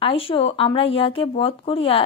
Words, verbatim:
আইসো আমরা ইহাকে বধ করিয়া